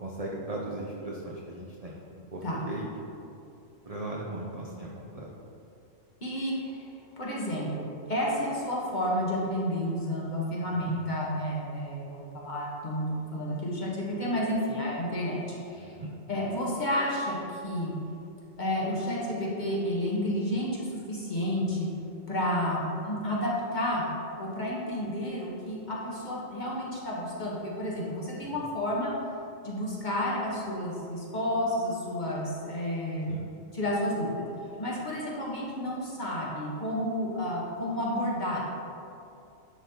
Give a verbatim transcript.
consegue traduzir expressões que a gente tem em Tá. português para alemão. Então, assim, é completo. E, por exemplo, essa é a sua forma de aprender usando a ferramenta, né, é, vamos falar, estou falando aqui do ChatGPT, mas enfim, a internet. É, você acha que é, o ChatGPT ele é inteligente o suficiente para adaptar ou para entender o que a pessoa realmente está buscando? Porque, por exemplo, você tem uma forma de buscar as suas respostas, as suas, é, tirar suas dúvidas. Mas, por exemplo, alguém que não sabe como, ah, como abordar